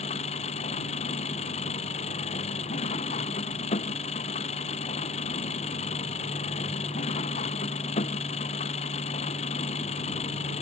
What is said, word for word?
(no speech)